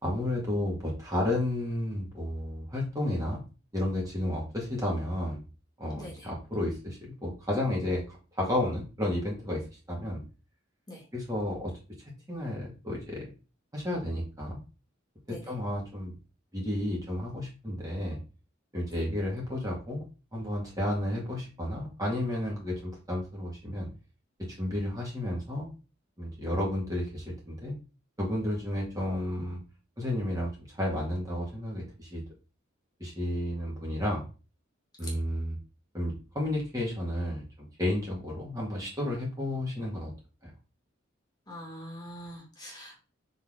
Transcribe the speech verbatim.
아무래도 뭐 다른 뭐 활동이나 이런 게 지금 없으시다면 어 이제 네네. 앞으로 있으실 뭐 가장 이제 가 다가오는 그런 이벤트가 있으시다면 네. 여기서 어차피 채팅을 또 이제 하셔야 되니까 그때 좀 네네. 아 좀 미리 좀 하고 싶은데 좀 이제 네. 얘기를 해 보자고 한번 제안을 해 보시거나 아니면은 그게 좀 부담스러우시면 이제 준비를 하시면서 좀 이제 여러분들이 계실 텐데 그분들 중에 좀 선생님이랑 좀 잘 맞는다고 생각이 드시 드시는 분이랑 네. 음 좀 커뮤니케이션을 좀 개인적으로 한번 시도를 해 보시는 건 어떨까요? 아.